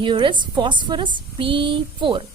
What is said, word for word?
Here is phosphorus P four.